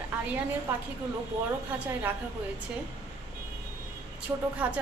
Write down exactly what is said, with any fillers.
আরিয়ানের পাখিগুলো বড় খাঁচায় রাখা হয়েছে, ছোট খাঁচা